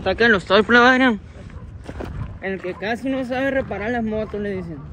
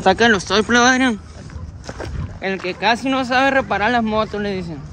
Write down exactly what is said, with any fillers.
Sacan los toy pruebas, Adrián. El que casi no sabe reparar las motos, le dicen.